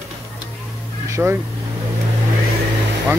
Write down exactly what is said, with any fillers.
Schön.